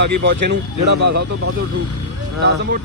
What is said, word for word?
ਆ ਗਈ ਬੋਛੇ ਨੂੰ ਜਿਹੜਾ ਬਸ ਸਭ ਤੋਂ ਵੱਧ ਉੱਠੂ ਦਸ